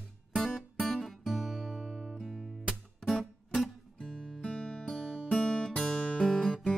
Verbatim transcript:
(no speech)